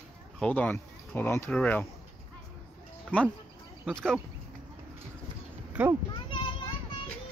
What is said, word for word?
Hold on. Hold on to the rail. Come on. Let's go. Go.